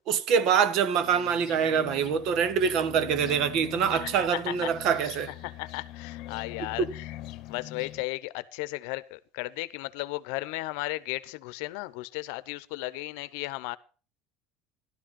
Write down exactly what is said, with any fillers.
उसके बाद जब मकान मालिक आएगा भाई, वो तो रेंट भी कम करके दे देगा कि इतना अच्छा घर तुमने रखा कैसे। हाँ यार, बस वही चाहिए कि अच्छे से घर क- कर दे, कि मतलब वो घर में हमारे गेट से घुसे ना, घुसते साथ ही उसको लगे ही नहीं कि ये हमारा